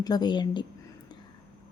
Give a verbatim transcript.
ఇంట్లో వేయండి.